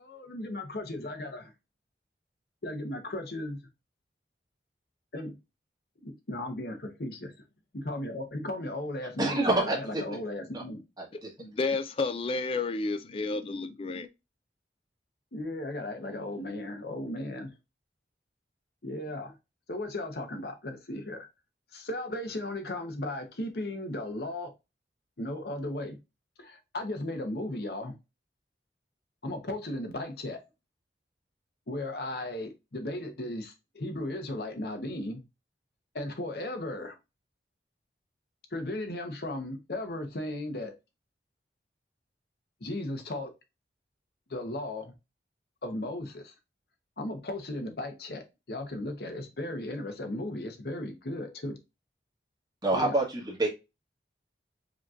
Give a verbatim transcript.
Oh, let me get my crutches. I gotta, gotta get my crutches. And no, I'm being facetious. You call me a, you call me an old ass man. No, I like an old ass no, I didn't. That's hilarious, Elder LeGrand. Yeah, I gotta act like an old man. Old man. Yeah. So what y'all talking about? Let's see here. Salvation only comes by keeping the law no other way. I just made a movie, y'all. I'm going to post it in the bike chat where I debated this Hebrew Israelite Naveen and forever prevented him from ever saying that Jesus taught the law of Moses. I'm going to post it in the bike chat. Y'all can look at it. It's very interesting. A movie. It's very good, too. No, yeah. How about you debate?